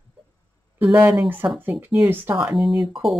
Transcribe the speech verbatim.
learning something new, starting a new course.